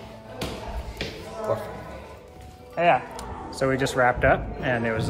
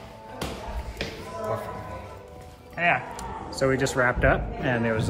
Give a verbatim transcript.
Yeah. So we just wrapped up and it was